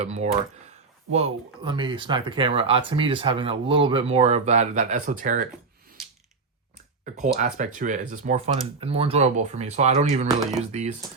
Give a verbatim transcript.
more, whoa, let me smack the camera. Uh, to me, just having a little bit more of that that esoteric occult aspect to it is just more fun and, and more enjoyable for me. So I don't even really use these.